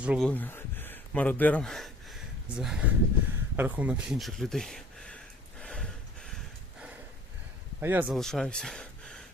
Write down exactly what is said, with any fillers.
зробленим мародером за рахунок інших людей. А я залишаюся